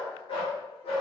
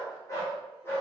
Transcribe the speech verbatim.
(no speech)